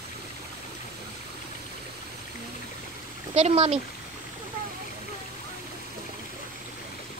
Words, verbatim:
Go to mommy.